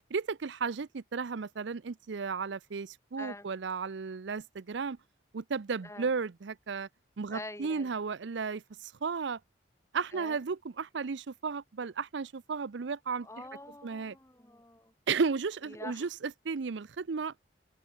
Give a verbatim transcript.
ريتك الحاجات اللي تراها مثلًا أنتِ على فيسبوك آه، والّا على الإنستجرام وتبدا آه، blurred هكا أي، أي، مغطينها والا يفسخوها، إحنا آه، هاذوكم إحنا اللي نشوفوها قبل، إحنا نشوفوها بالواقعة متاعها كيف ما هي. آه، والجزء الث يح والجزء الثاني من الخدمة